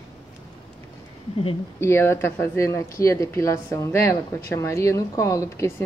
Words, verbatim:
E ela tá fazendo aqui a depilação dela com a tia Maria no colo, porque senão